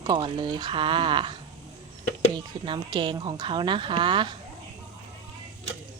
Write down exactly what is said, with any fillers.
ก่อนเลยค่ะนี่คือน้ำแกงของเขานะคะ